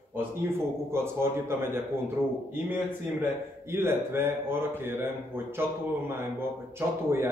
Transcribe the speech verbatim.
az info kukac hargitamegye pont ru e-mail címre, illetve arra kérem, hogy csatolmányba, csatolják